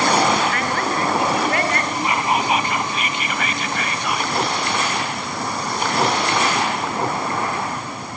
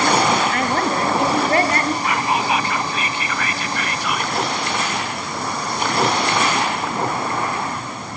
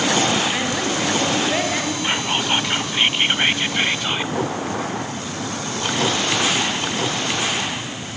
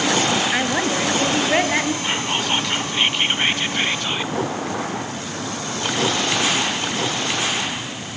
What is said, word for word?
I wonder if you read that.